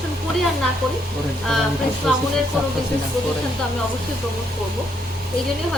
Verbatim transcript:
করি আর না করি প্রিন্স মামুনের কোনো বিজনেস প্রতিষ্ঠান তো আমি অবশ্যই প্রমোট করবো, এই জন্যই